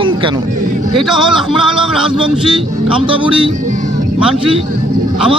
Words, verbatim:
কেন? এটা হল আমরা হলাম রাজবংশী কামতাপুরী মানসি।